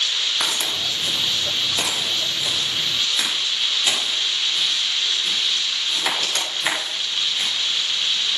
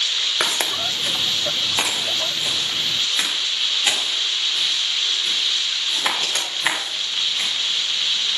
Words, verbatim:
(no speech)